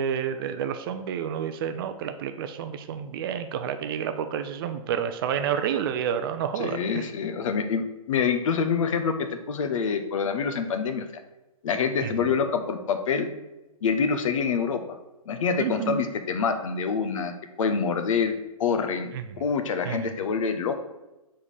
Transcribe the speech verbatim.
de, de los zombies, uno dice, no, que las películas zombies son bien, que ojalá que llegue la apocalipsis zombie, pero esa vaina es horrible, viejo, ¿no? No jodas. Sí, sí, o sea, mira, incluso el mismo ejemplo que te puse de coronavirus en pandemia, o sea, la gente se volvió loca por papel y el virus seguía en Europa. Imagínate con zombies que te matan de una, te pueden morder, corren, pucha, la gente se vuelve loca.